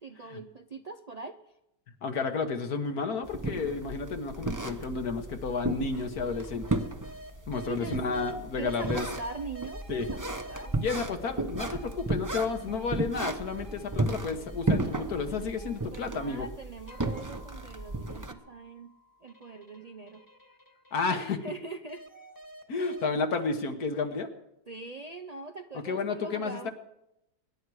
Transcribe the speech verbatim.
Y con besitos por ahí. Aunque ahora que lo pienso, eso es muy malo, ¿no? Porque imagínate en una conversación donde más que todo van niños y adolescentes, mostrarles una, regalarles... apostar, niño? Sí. ¿Quieres apostar? No te preocupes, no te vamos, no vale nada, solamente esa plata la puedes usar en tu futuro. Esa sigue siendo tu plata, amigo. Ah, tenemos el poder del dinero. Ah. ¿También la perdición que es gamblear? Sí, no, te acuerdas. Ok, bueno, ¿tú qué más estás?